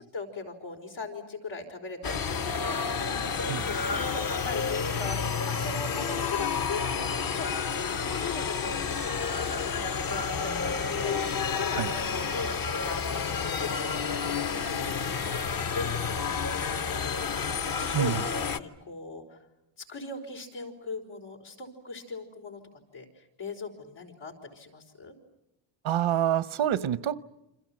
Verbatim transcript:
っておけば、こう、にさんにちぐらい食べれたりするので、すごくコスパ高いというか、ま、そのものプラス、食事にもこう、あの、同じ状態で入れることがはい。できるっていうのが結構そういう時に、こう、作り置きしておくもの、ストックしておくものとかって、冷蔵庫に何かあったりします？ああ、そうですね。特